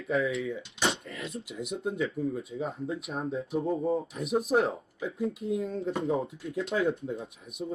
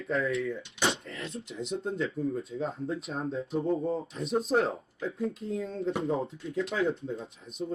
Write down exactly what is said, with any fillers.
가에 계속 잘 썼던 제품이고 제가 한 덩치 하는데 더 보고 잘 썼어요. 백패킹 같은 거 특히 갯바위 같은 데가 잘 쓰고